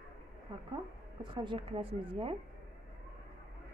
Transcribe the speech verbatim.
هكا كتخرجي القناة مزيان.